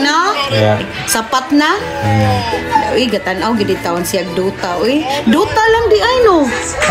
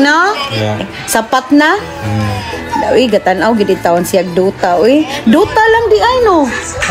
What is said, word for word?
No? Yeah. Sapat na? Mm. Dawi, gatanaw, giditawon siyag duta. Uy, duta lang di ay no?